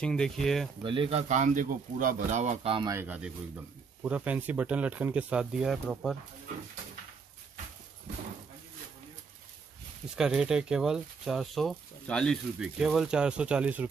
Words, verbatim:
देखिए गले का काम देखो पूरा भरा हुआ काम आएगा, देखो एकदम पूरा फैंसी बटन लटकन के साथ दिया है प्रॉपर। इसका रेट है केवल चार सौ चालीस रुपए, केवल चार सौ चालीस रुपए।